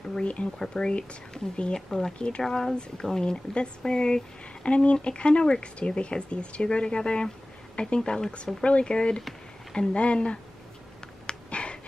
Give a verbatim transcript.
reincorporate the lucky draws going this way. And I mean, it kind of works too because these two go together. I think that looks really good. And then